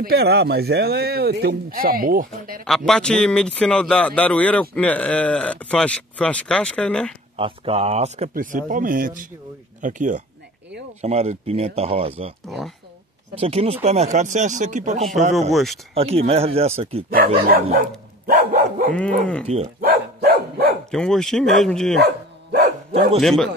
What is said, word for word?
temperar, mas ela é, tem um sabor. A parte medicinal da, da aroeira né, é, são, as, são as cascas, né? As cascas, principalmente. Aqui, ó. Chamaram de pimenta rosa, ó. Isso aqui no supermercado, você acha isso aqui pra comprar. Deixa eu ver o gosto. Aqui, merda essa aqui, tá vendo? Hum. Aqui, ó. Tem um gostinho mesmo de... Tem um gostinho. Lembra...